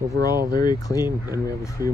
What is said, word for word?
Overall, very clean, and we have a few